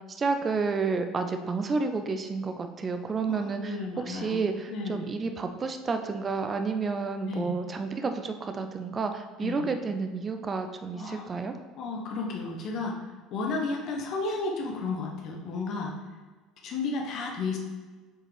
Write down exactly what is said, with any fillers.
시작을 아직 망설이고 계신 것 같아요. 그러면은 혹시 좀 일이 바쁘시다든가 아니면 뭐 장비가 부족하다든가 미루게 되는 이유가 좀 있을까요?